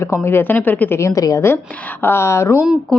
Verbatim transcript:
இருக்கும். இது எத்தனை பேருக்கு தெரியும் தெரியாது. ரூம்